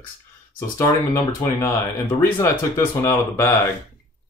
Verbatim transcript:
So starting with number twenty-nine, and the reason I took this one out of the bag